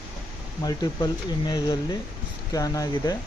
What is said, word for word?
Multiple ಇಮೇಜಲ್ಲಿ scan ಆಗಿದೆ.